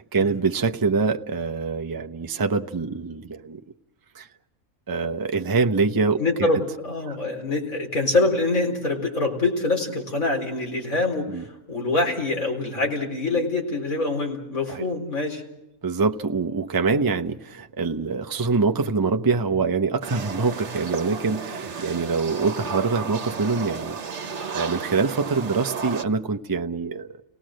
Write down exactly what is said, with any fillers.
كانت بالشكل ده آآ يعني سبب ل يعني آآ إلهام ليّا إن أنت وكانت رب آه، يعني كان سبب لإن أنت رب ربّيت في نَفْسك القناعة دي، إن الإلهام و إمم. والوحي أو الحاجة اللي بتيجي لك ديّة بتبقى مهمة، صحيح. مفهوم، ماشي. بالضبط، و وكمان يعني ال خصوصًا المواقف اللي مرّيت بيها هو يعني أكتر من موقف يعني، ولكن يعني لو قُلت لحضرتك موقف منهم يعني آآ من خلال فترة دراستي أنا كنت يعني